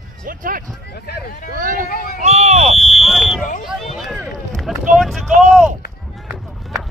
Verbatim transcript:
One touch. Oh! Let's go into goal.